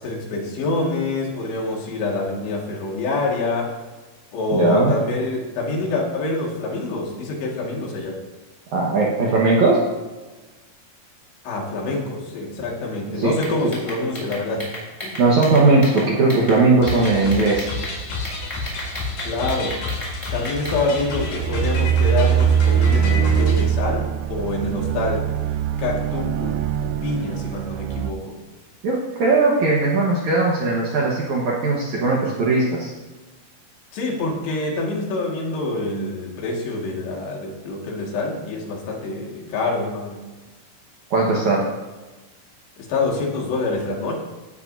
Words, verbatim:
hacer expediciones, podríamos ir a la avenida ferroviaria, o Ya. también, también ir a, a ver los flamingos. Dice que hay flamingos allá. Ah, ¿hay, hay flamencos? Ah, flamencos, exactamente. No sé Sí. cómo se pronuncia, la verdad. No, son flamencos, porque creo que flamencos son en inglés. Claro. También estaba viendo que podríamos quedarnos con ir en el Hotel Quezal o en el hostal Cactupiña, si mal no me equivoco. Yo creo que mejor nos quedamos en el hostal, así compartimos este con otros turistas. Sí, porque también estaba viendo el precio de la- del Hotel de Sal y es bastante caro, hermano. ¿Cuánto está? Está a doscientos dólares la noche.